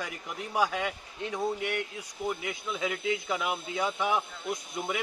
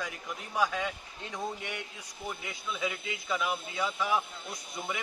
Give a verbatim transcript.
कदीमा है, इन्होंने इसको नेशनल हेरिटेज का नाम दिया था। उस जुमरे